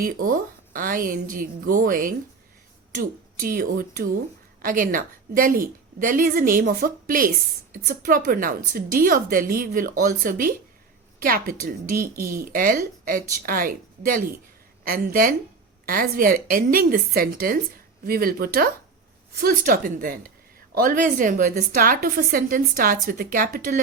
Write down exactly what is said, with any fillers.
G O I N G, going to, T O two. Again now, Delhi. Delhi is the name of a place. It's a proper noun. So D of Delhi will also be capital. D E L H I, Delhi. And then as we are ending this sentence, we will put a full stop in the end. Always remember, the start of a sentence starts with a capital